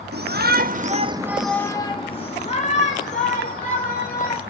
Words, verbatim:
(no speech)